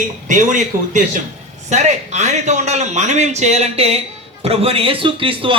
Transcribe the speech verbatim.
దేవుని యొక్క ఉద్దేశం. సరే, ఆయనతో ఉండాలని మనం ఏం చేయాలంటే ప్రభువైన యేసుక్రీస్తు